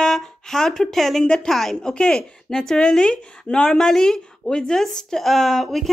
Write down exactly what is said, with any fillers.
how to telling the time. Okay, naturally, normally we just uh, we can